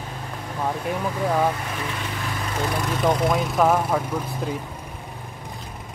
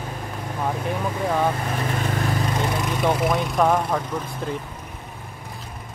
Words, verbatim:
Maaari kayong mag-react. Okay, nandito ako ngayon sa Hardwood Street.